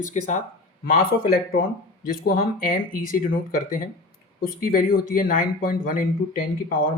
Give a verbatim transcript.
इसके साथ mass of electron जिसको हम एम ई से डिनोट करते हैं उसकी वैल्यू होती है nine point one into ten की पावर